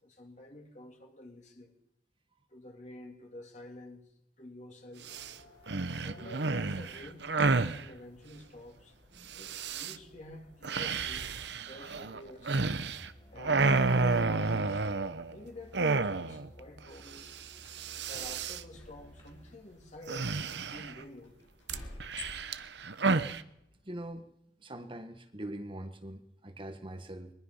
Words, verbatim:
and sometimes it comes from the listening to the rain, to the silence, to yourself. When you stop the rain, the rain eventually stops. It leaves behind clear streets, fresh airs, and maybe that moments, a quiet promise that after the storm, something inside us will keep moving. You know, sometimes during monsoon, I catch myself